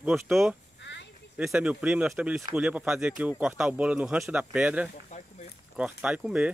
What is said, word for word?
Gostou? Esse é meu primo, nós também escolhemos para fazer aqui o cortar o bolo no Rancho da Pedra. Cortar e comer. Cortar e comer.